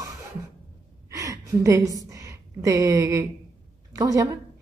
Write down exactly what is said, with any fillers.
de, de ¿cómo se llama?